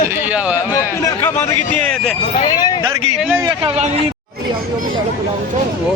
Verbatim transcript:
ਅੱਖਾਂ ਬੰਦ ਕੀਤੀਆਂ ਡਰ ਗਈ।